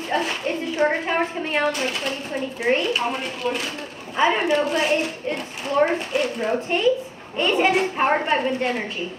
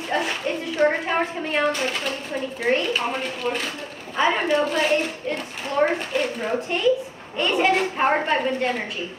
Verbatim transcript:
it's a shorter tower. It's coming out in like twenty twenty-three. How many floors is it? I don't know, but it, its floors, it rotates. It's, and it's powered by wind energy.